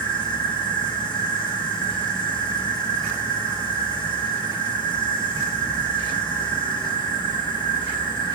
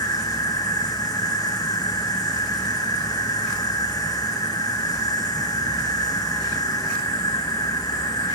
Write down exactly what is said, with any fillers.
(no speech)